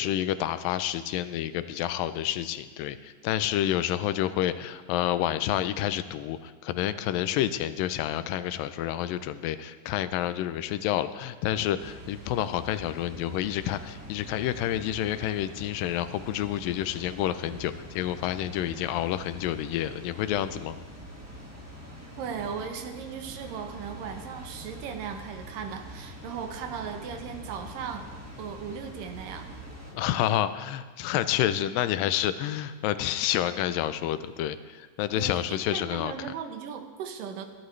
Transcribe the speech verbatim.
是一个打发时间的一个比较好的事情，对。但是有时候就会，呃，晚上一开始读，可能可能睡前就想要看个小说，然后就准备看一看，然后就准备睡觉了。但是你碰到好看小说，你就会一直看，一直看，越看越精神，越看越精神，然后不知不觉就时间过了很久，结果发现就已经熬了很久的夜了。你会这样子吗？会，我也曾经就试过，可能晚上十点那样开始看的，然后看到了第二天早上，呃五六点那样。哈哈，那确实，那你还是呃挺喜欢看小说的，对。那这小说确实很好看。然后你就不舍得